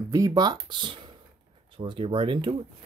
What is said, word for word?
V-Box. So let's get right into it.